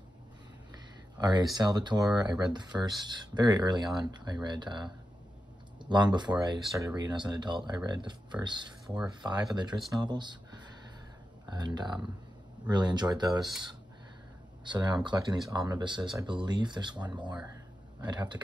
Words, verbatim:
R A Salvatore, I read the first, very early on, I read, uh, long before I started reading as an adult, I read the first four or five of the Drizzt novels, and um, really enjoyed those. So now I'm collecting these omnibuses. I believe there's one more. I'd have to